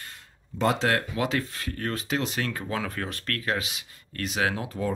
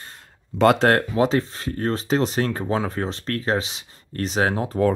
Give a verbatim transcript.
But uh, what if you still think one of your speakers is uh, not working?